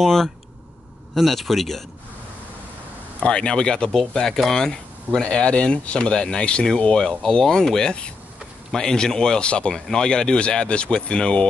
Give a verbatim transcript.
more, then that's pretty good. All right, now we got the bolt back on. We're going to add in some of that nice new oil along with my engine oil supplement. And all you got to do is add this with the new oil.